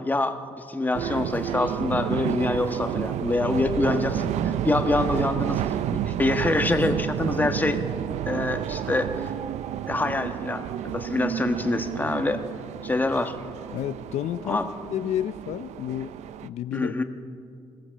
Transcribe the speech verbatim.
Ya bir simülasyon olsa işte aslında böyle bir dünya yoksa falan veya uy uyanacaksın. Ya bir anda uyandınız. Yaşadığınız her şey e, işte e, hayal falan ya da simülasyon içindesin falan öyle şeyler var. Evet, Donald Trump diye bir herif var. Bu bir, bir